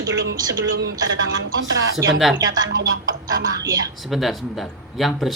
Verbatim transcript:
sebelum sebelum tanda tangan kontrak, sebentar. Yang pernyataan yang pertama ya. Sebentar, sebentar. Yang